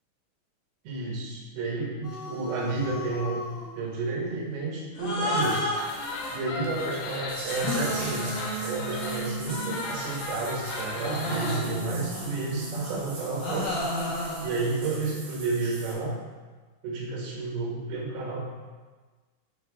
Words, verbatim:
Isso. E aí, tipo, a liga tem, uma, tem o direito e vende tudo para a liga. E aí o apaixonamento é, é assim, né? O apaixonamento nunca aceitava esses contratos e tudo mais, e eles passavam pela fora. E aí, toda vez que o Cruzeiro ia jogar lá, eu tinha que assistir o jogo pelo canal.